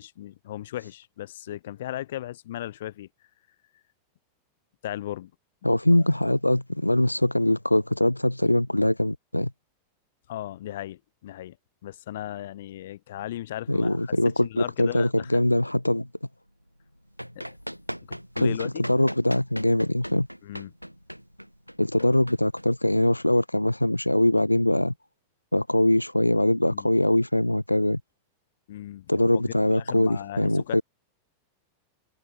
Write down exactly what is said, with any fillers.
مش مش- هو مش وحش، بس كان في حلقات كده بحس بملل شويه فيه، بتاع البرج. هو في ممكن حلقات اه مال، بس هو كان الك- القطارات بتاعته تقريبا كلها جامدة يعني. اه دي حقيقة، دي حقيقة. بس انا يعني كعلي مش عارف، ما يعني تقريبا حسيتش كل ان الارك القطار بتاعه ده كان دخل. جامدة، حتى كنت بتقول ايه حتى دلوقتي؟ التدرج بتاعه كان جامد يعني فاهم. امم. التدرج بتاع القطارات كان يعني هو في الأول كان مثلا مش قوي، بعدين بقى بقى قوي شوية، بعدين بقى امم. قوي قوي فاهم، وهكذا. امم. هم التدرج واجهين بتاعه في بقى الاخر قوي مع فاهم هيسوكا. وكده.